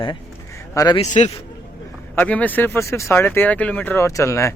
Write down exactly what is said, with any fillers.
है और अभी सिर्फ अभी हमें सिर्फ और सिर्फ साढ़े तेरह किलोमीटर और चलना है।